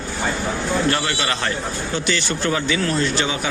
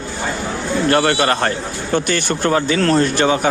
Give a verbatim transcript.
জবাই করা হয়। প্রতি শুক্রবার দিন মহিষ জবাই করা